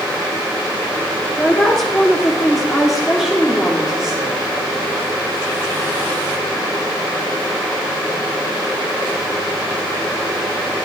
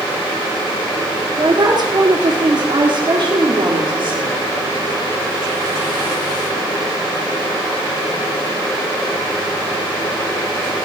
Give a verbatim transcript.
Well, that's one of the things I especially wanted to say.